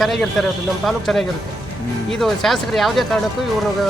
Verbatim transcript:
ಚೆನ್ನಾಗಿರ್ತಾರೆ, ನಮ್ಮ ತಾಲೂಕು ಚೆನ್ನಾಗಿರುತ್ತೆ. ಇದು ಶಾಸಕರು ಯಾವುದೇ ಕಾರಣಕ್ಕೂ ಇವರು